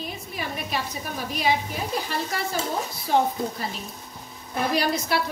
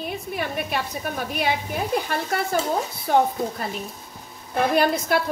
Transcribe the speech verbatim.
इसलिए हमने कैप्सिकम अभी ऐड किया है कि हल्का सा वो सॉफ्ट हो खाली। तो अभी हम इसका